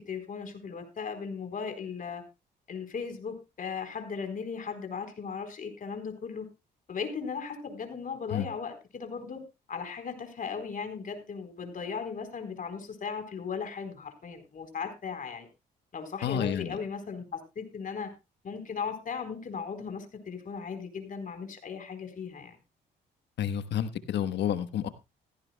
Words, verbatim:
التليفون، أشوف الواتساب، الموبايل ال الفيسبوك، آآ حد رن لي، حد بعت لي، ما أعرفش إيه الكلام ده كله. فبقيت إن أنا حاسة بجد إن أنا إمم. باضيّع وقت كده برضه على حاجة تافهة أوي يعني بجد، وبتضيّع لي مثلًا بتاع نُص ساعة في الولا حاجة حرفيًا، وساعات ساعة يعني. لو صاحية آه بدري يعني أوي مثلًا وحسيت إن أنا ممكن أقعد ساعة، ممكن أقعدها ماسكة التليفون عادي جدًا، ما أعملش أي حاجة فيها يعني. أيوه فهمتِك كده والموضوع بقى مفهوم أكتر.